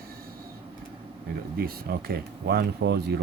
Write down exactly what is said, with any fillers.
this. Okay, one four zero